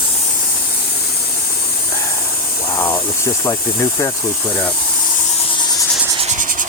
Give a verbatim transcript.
Wow, it looks just like the new fence we put up.